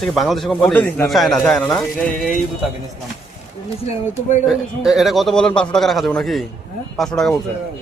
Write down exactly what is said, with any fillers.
থেকে বাংলাদেশের company China China না এই জুতা কিনেছিলাম এটা কত বলেন? পাঁচশো টাকা রাখা যাবে নাকি? পাঁচশো টাকা বলছে।